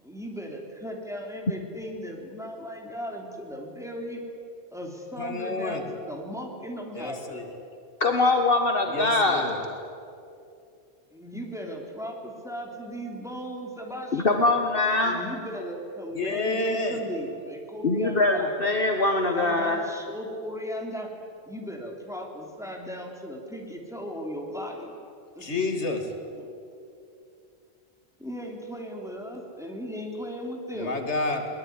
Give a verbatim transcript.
You better cut down everything that's not like God into the very asunder down to the muck in the muck. Yes, sir. Come on, woman of yes, God. Sir. You better prophesy to these bones about you. Come on now. You better come yes. You better say it, woman of God. You better prophesy down to the pinky toe on your body. Jesus. He ain't playing with us, and he ain't playing with them. My God.